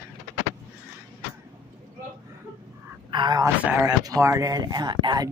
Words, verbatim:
I also reported uh,